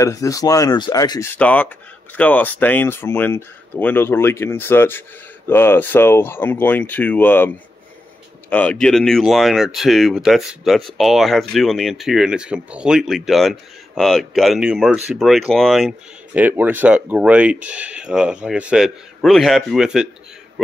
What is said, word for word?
This liner is actually stock. It's got a lot of stains from when the windows were leaking and such. Uh, so I'm going to um, uh, get a new liner too. But that's that's all I have to do on the interior, and it's completely done. Uh, got a new emergency brake line. It works out great. Uh, like I said, really happy with it.